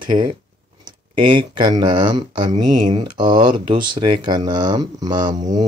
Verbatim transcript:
थे। एक का नाम अमीन और दूसरे का नाम मामून।